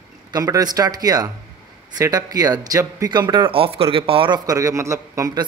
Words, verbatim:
computer start किया, setup किया, जब भी कंप्यूटर ऑफ़ करोगे, पावर ऑफ करोगे मतलब कंप्यूटर